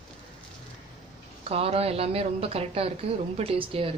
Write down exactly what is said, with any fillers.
காரம் எல்லாமே ரொம்ப கரெக்டாக இருக்குது, ரொம்ப டேஸ்டியாக இருக்குது.